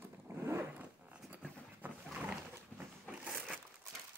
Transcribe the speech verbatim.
(no speech)